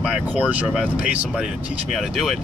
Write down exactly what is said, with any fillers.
by a course or if I have to pay somebody to teach me how to do it,